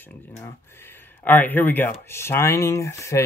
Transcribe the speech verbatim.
you know. All right, here we go. Shining Face.